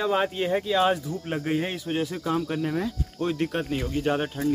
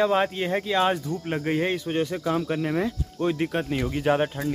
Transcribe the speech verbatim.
बात यह है कि आज धूप लग गई है, इस वजह से काम करने में कोई दिक्कत नहीं होगी, ज़्यादा ठंड